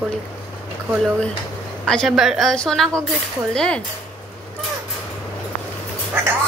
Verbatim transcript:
खोलोगे? अच्छा सोना को गेट खोल दे।